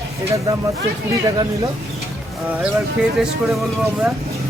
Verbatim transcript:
এটার দাম মাত্র কুড়ি টাকা নিল। এবার খেয়ে টেস্ট করে বলবো আমরা।